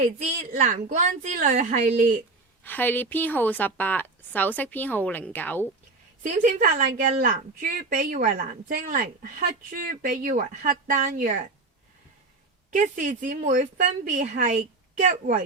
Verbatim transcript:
嚟自藍光之旅系列，系列編號十八，首飾編號零九。閃閃發亮嘅藍珠比喻為藍精靈，黑珠比喻為黑丹藥。吉氏姊妹分別係吉為